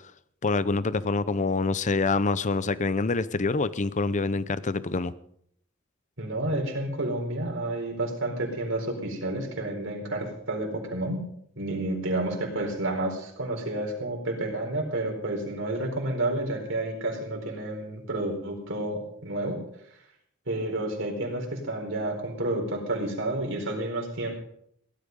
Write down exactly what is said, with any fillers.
por alguna plataforma como, no sé, Amazon, o sea, que vengan del exterior o aquí en Colombia venden cartas de Pokémon. No, de hecho en Colombia hay bastante tiendas oficiales que venden cartas de Pokémon. Y digamos que pues la más conocida es como Pepe Ganga, pero pues no es recomendable ya que ahí casi no tienen producto nuevo. Pero sí hay tiendas que están ya con producto actualizado y esas mismas tiendas